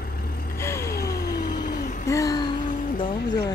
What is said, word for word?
야, 너무 좋아요.